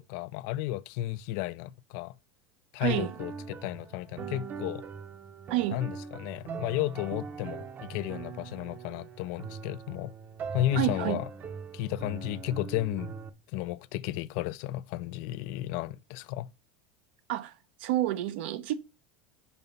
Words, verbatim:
とか、まあ、あるいは筋肥大なのか、体はい。力をつけたいのかみたいな、結構、はい。なんですかね、まあ、用途を持っても行けるような場所なのかなと思うんですけれども、まあ、ゆいはい。はい。さんは聞いた感じ、結構全部の目的で行かれそうな感じなんですか？あ、そうですね。